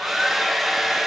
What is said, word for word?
(no speech)